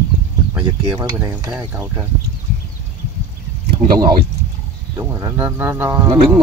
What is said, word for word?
Mà giờ kia mấy bên đây không thấy ai câu trơn. Không chỗ ngồi. Đúng rồi, nó nó nó nó, nó đứng